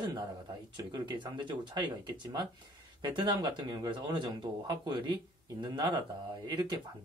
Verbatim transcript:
나라가 다 있죠. 그렇게 상대적으로 차이가 있겠지만 베트남 같은 경우는 그래서 어느 정도 확보율이 있는 나라다 이렇게 반